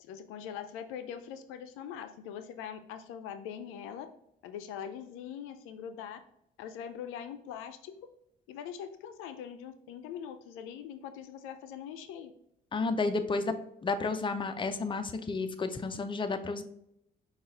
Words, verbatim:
Se você congelar, você vai perder o frescor da sua massa. Então, você vai assovar bem ela, vai deixar ela lisinha, sem grudar. Aí você vai embrulhar em um plástico e vai deixar descansar em torno de uns trinta minutos ali. Enquanto isso, você vai fazendo o recheio. Ah, daí depois dá, dá pra usar ma- essa massa que ficou descansando, já dá pra usar.